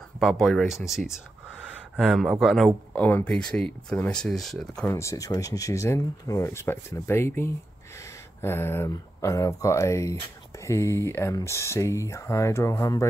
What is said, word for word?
bad boy racing seats. Um, I've got an O M P seat for the missus at the current situation she's in. We're expecting a baby. Um, and I've got a P M C hydro handbrake.